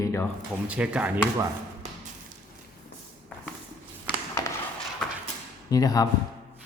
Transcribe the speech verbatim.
เดี๋ยวผมเช็คกับอันนี้ดีกว่านี่นะครับ